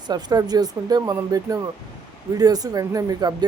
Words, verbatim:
subscribe చేసుకుంటే మనం పెట్టిన వీడియోస్ వెంటనే మీకు అప్డేట్